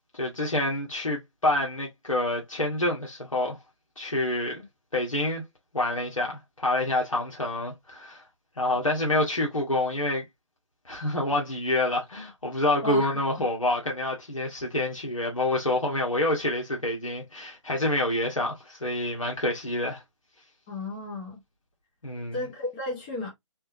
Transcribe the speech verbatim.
就之前去办那个签证的时候，去北京玩了一下，爬了一下长城，然后但是没有去故宫，因为忘记约了，我不知道故宫那么火爆，可能要提前十天去约，包括说后面我又去了一次北京，还是没有约上，所以蛮可惜的。哦，嗯，这可以再去吗？